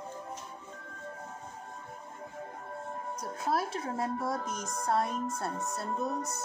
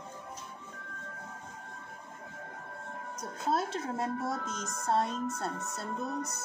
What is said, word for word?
So try to remember these signs and symbols